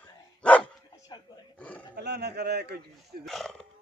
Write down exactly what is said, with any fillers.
अल्लाह ना करे कुछ